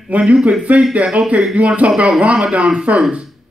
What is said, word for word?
when you could think that, okay, you want to talk about Ramadan first.